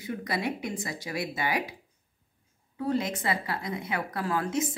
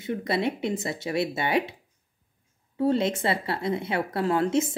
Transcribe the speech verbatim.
should connect in such a way that two legs are have come on this